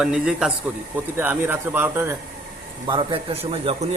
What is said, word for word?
নিজেই কাজ করি প্রতিটা। আমি রাত্রে বারোটা বারোটা একটার সময় যখনই